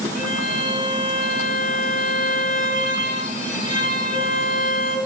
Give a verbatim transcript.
(no speech)